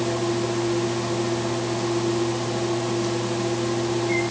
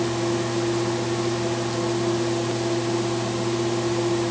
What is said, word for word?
(no speech)